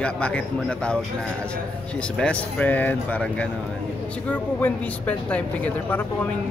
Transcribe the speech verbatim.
Bakit mo natawag na she's best friend, parang gano'n? Siguro po when we spend time together, para po kaming